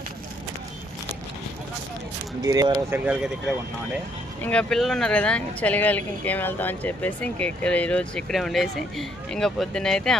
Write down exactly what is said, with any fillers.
చలిగాలికి అయితే ఇక్కడే ఉంటున్నామండి. ఇంకా పిల్లలు ఉన్నారు కదా, చలిగాలికి ఇంకేం వెళ్తాం అని చెప్పేసి ఇంక ఇక్కడ ఈరోజు ఇక్కడే ఉండేసి ఇంకా పొద్దున అయితే